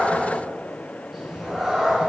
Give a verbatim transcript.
(no speech)